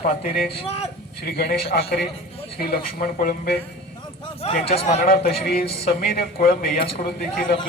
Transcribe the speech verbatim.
पातेरे, श्री गणेश आकरे, श्री लक्ष्मण कोळंबे यांच्या स्मरणार्थ श्री समीर कोळंबे यांच्याकडून देखील